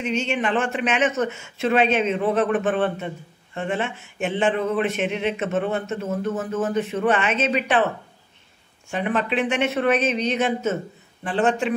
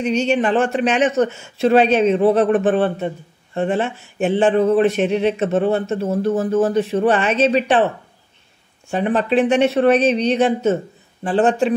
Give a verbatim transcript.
ಈಗೇನು ನಲವತ್ತರ ಮೇಲೆ ಸು ಶುರುವಾಗ್ಯಾವ ಈ ರೋಗಗಳು ಬರುವಂಥದ್ದು ಹೌದಲ್ಲ. ಎಲ್ಲ ರೋಗಗಳು ಶರೀರಕ್ಕೆ ಬರುವಂಥದ್ದು ಒಂದು ಒಂದು ಒಂದು ಶುರು ಆಗೇ ಬಿಟ್ಟಾವ. ಸಣ್ಣ ಮಕ್ಕಳಿಂದನೇ ಶುರುವಾಗ್ಯಾವ. ಈಗಂತೂ ನಲವತ್ತರ